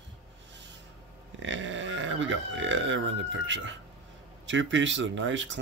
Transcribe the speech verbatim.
There we go. Yeah, we're in the picture. Two pieces of nice clean